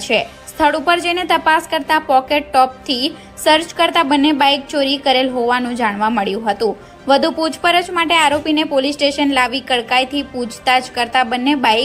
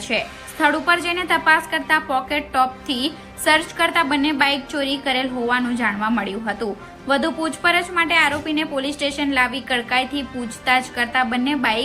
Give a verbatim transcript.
છે। સ્થળ ઉપર જઈને તપાસ કરતા પોકેટ ટોપથી સર્ચ કરતા બંને બાઇક ચોરી કરેલ હોવાનું જાણવા મળ્યું હતું। વધુ પૂછપરછ માટે આરોપીને પોલીસ સ્ટેશન લાવી કડકાઈથી પૂછતાછ કરતા બંને બાઇક